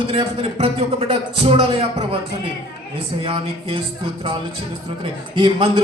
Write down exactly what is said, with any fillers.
ప్రతి ఒక్క బిడ్డ చూడాలి ఆ ప్రవచనాన్ని. యేసయ్యా నీకే స్తోత్రాలు, చిన్న స్తోత్రం. ఈ మందిరం